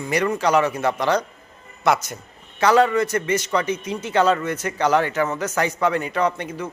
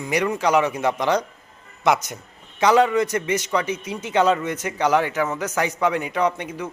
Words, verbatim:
Maroon কালারও কিন্তু আপনারা পাচ্ছেন। কালার রয়েছে বেশ কয়টি, তিনটি কালার রয়েছে কালার এটার মধ্যে, সাইজ পাবেন এটাও আপনি কিন্তু